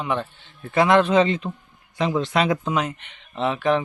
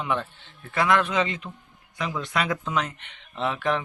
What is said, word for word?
आहे का नाराज व्हायला लागली तू? सांग बरं. सांगत पण नाही कारण